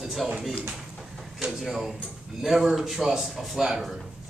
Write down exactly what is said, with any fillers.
to tell me, because, you know, never trust a flatterer.